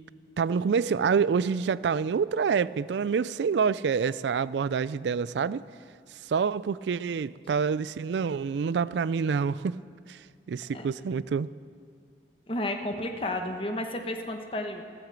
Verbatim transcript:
tava no começo. Hoje a gente já tá em outra época, então é meio sem lógica essa abordagem dela, sabe? Só porque tá, eu disse, não, não dá pra mim não. Esse curso é muito. É complicado, viu? Mas você fez quantos períodos?